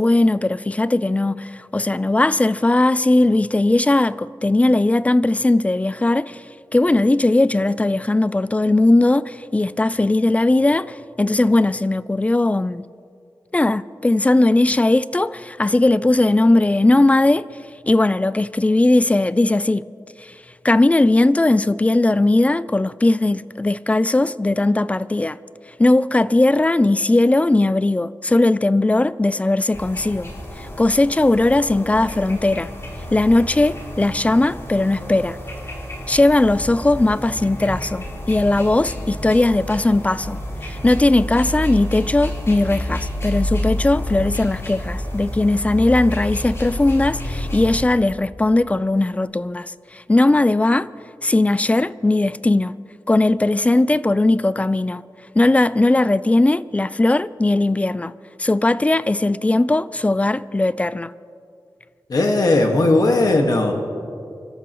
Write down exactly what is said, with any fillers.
Bueno, pero fíjate que no, o sea, no va a ser fácil, ¿viste? Y ella co- tenía la idea tan presente de viajar que, bueno, dicho y hecho, ahora está viajando por todo el mundo y está feliz de la vida. Entonces, bueno, se me ocurrió, mm, nada, pensando en ella esto, así que le puse de nombre Nómade. Y bueno, lo que escribí dice, dice así. Camina el viento en su piel dormida, con los pies des- descalzos de tanta partida. No busca tierra, ni cielo, ni abrigo, solo el temblor de saberse consigo. Cosecha auroras en cada frontera. La noche la llama, pero no espera. Lleva en los ojos mapas sin trazo, y en la voz historias de paso en paso. No tiene casa, ni techo, ni rejas, pero en su pecho florecen las quejas de quienes anhelan raíces profundas y ella les responde con lunas rotundas. Nómade va sin ayer ni destino, con el presente por único camino. No la, no la retiene la flor ni el invierno. Su patria es el tiempo, su hogar lo eterno. ¡Eh! Muy bueno.